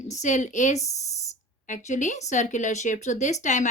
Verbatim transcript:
cell S actually circular shape. So this time